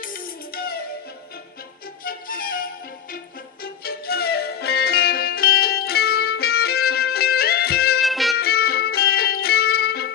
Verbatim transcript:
(no speech)